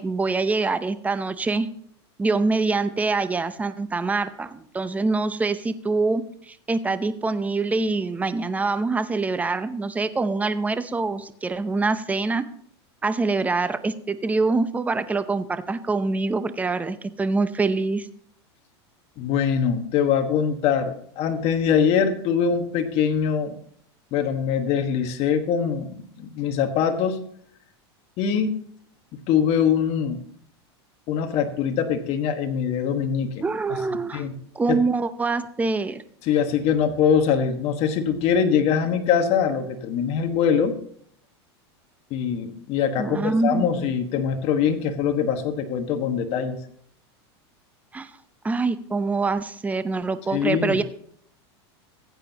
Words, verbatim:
voy a llegar esta noche, Dios mediante, allá a Santa Marta. Entonces no sé si tú estás disponible y mañana vamos a celebrar, no sé, con un almuerzo o si quieres una cena, a celebrar este triunfo para que lo compartas conmigo, porque la verdad es que estoy muy feliz. Bueno, te voy a contar. Antes de ayer tuve un pequeño, bueno, me deslicé con mis zapatos y tuve un, una fracturita pequeña en mi dedo meñique. Así que, ¿cómo va a ser? Sí, así que no puedo salir. No sé si tú quieres, llegas a mi casa a lo que termines el vuelo y, y acá Ah, conversamos y te muestro bien qué fue lo que pasó, te cuento con detalles. ay, ¿cómo va a ser? No lo puedo creer, pero ya Sí,